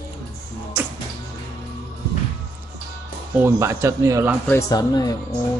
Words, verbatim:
ôi bạ chất này lang prey sấn này.